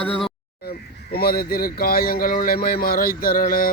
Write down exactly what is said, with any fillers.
உமது திருக்காயங்களுள்ளமை மறைத்தருள